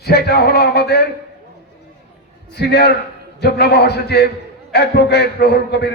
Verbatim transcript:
সেটা হলো আমাদের সিনিয়র যুগ্ম মহাসচিব অ্যাডভোকেট রুহুল কবির